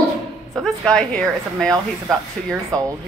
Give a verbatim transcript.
So this guy here is a male. He's about two years old.